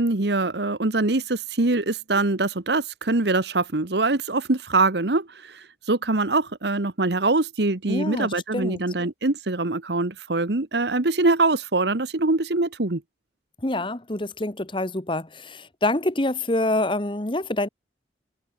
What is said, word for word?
Hier, äh, unser nächstes Ziel ist dann das und das. Können wir das schaffen? So als offene Frage, ne? So kann man auch, äh, noch mal heraus die die Ja, Mitarbeiter, wenn die dann stimmt. deinen Instagram-Account folgen, äh, ein bisschen herausfordern, dass sie noch 'n bisschen mehr tun. Ja, du, das klingt total super. Danke dir für, ähm ja, für dein